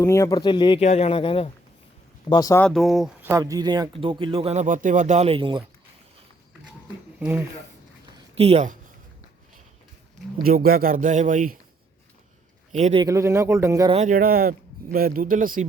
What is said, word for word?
ਦੁਨੀਆ ਪਰ ਤੇ ਲੈ ਕੇ ਆ ਜਾਣਾ ਕਹਿੰਦਾ ਬਸ ਆ ਦੋ ਸਬਜ਼ੀ ਦੀਆਂ ਦੋ ਕਿਲੋ ਕਹਿੰਦਾ ਵੱਧ ਤੇ ਵੱਧ ਆ ਲੈ ਜਾਊਂਗਾ ਕੀ ਆ ਯੋਗਾ ਕਰਦਾ ਇਹ ਬਾਈ ਇਹ ਦੇਖ ਲਓ ਜਿਨ੍ਹਾਂ ਕੋਲ ਡੰਗਰ ਆ ਜਿਹੜਾ ਦੁੱਧ ਲੱਸੀ